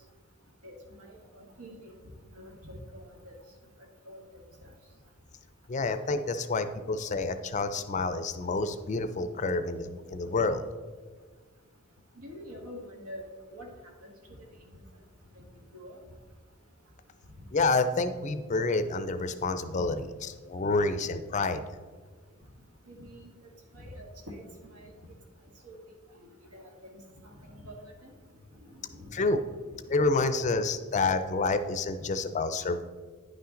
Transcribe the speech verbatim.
It's my uh, feeling actually about this part of themselves. Yeah, I think that's why people say a child's smile is the most beautiful curve in the, in the world. Do you ever wonder what happens to that innocence when we grow up? Yeah, I think we bury it under responsibilities, worries, and pride. Maybe that's why a child's smile hits us so deeply rather than something forgotten. True. It reminds us that life isn't just about survival.